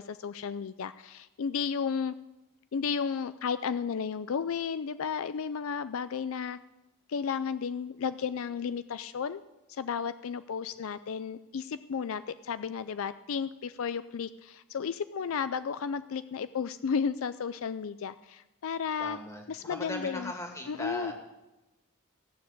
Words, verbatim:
sa social media. Hindi yung hindi yung kahit ano na lang yung gawin, 'di ba? Eh, may mga bagay na kailangan ding lagyan ng limitasyon sa bawat pino-post natin. Isip muna, ti sabi nga 'di ba, "Think before you click." So, isip muna bago ka mag-click na i-post mo yun sa social media para Tama, mas baka madami maganda yung nakakakita. mm.